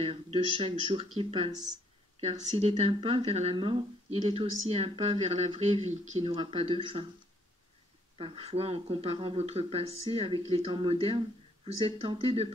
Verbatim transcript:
de chaque jour qui passe, car s'il est un pas vers la mort, il est aussi un pas vers la vraie vie qui n'aura pas de fin. Parfois, en comparant votre passé avec les temps modernes, vous êtes tenté de